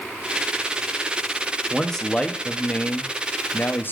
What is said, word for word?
Once light of main, now a